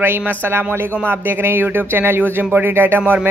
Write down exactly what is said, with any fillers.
अस्सलाम वालेकुम, आप देख रहे हैं YouTube channel used imported item और मैं